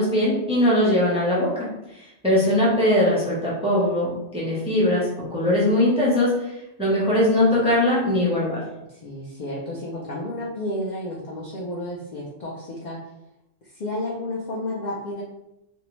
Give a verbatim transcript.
bien y no los llevan a la boca. Pero si una piedra suelta polvo, tiene fibras o colores muy intensos, lo mejor es no tocarla ni guardarla. Sí, cierto. Y si encontramos una piedra y no estamos seguros de si es tóxica, si hay alguna forma rápida